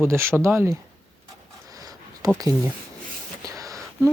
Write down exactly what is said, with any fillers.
Буде що далі? Поки ні.